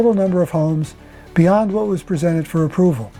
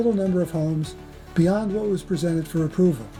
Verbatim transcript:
total number of homes beyond what was presented for approval.